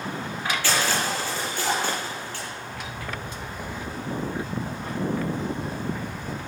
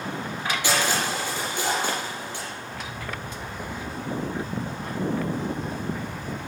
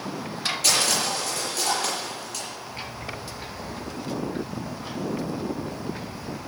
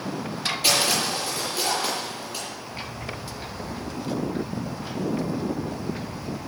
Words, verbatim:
(no speech)